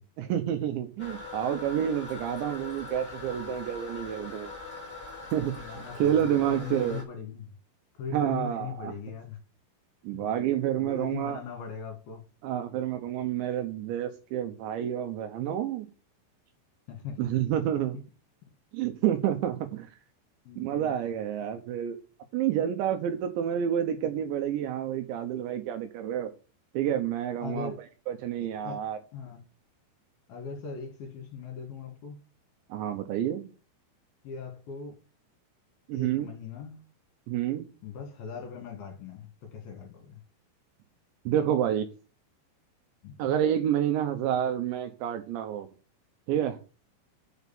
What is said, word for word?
आओ कभी मैं सिखाता हूँ तुमको कैसे खेलते हैं कैसे नहीं खेलते हैं। यार खेलो थोड़ी दिमाग से। ट्रेनिंग लेनी पड़ेगी। थोड़ी ट्रेनिंग लेनी पड़ेगी हाँ। यार। बाकी फिर मैं हीरो ही कहूँगा। बनाना पड़ेगा आपको। हाँ, फिर मैं कहूँगा मेरे देश के भाई और बहनों। मजा आएगा यार फिर। अपनी जनता, फिर तो तुम्हें भी कोई दिक्कत नहीं पड़ेगी। हाँ भाई क्या दिल भाई क्या कर रहे हो। ठीक है मैं कहूँगा अगर भाई कुछ नहीं अ- यार। हाँ, अगर सर एक सिचुएशन मैं दे दूं आपको हाँ बताइए। कि आपको एक हम्म। महीना हम्म। बस हजार रुपए में काटना है तो कैसे काटोगे? देखो भाई, अगर एक महीना हजार में काटना हो, ठीक है,